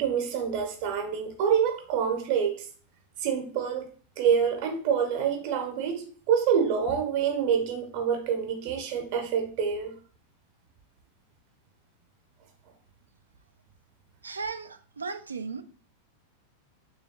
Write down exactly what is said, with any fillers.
to misunderstanding or even conflicts. Simple, clear, and polite language goes a long way in making our communication effective. And one thing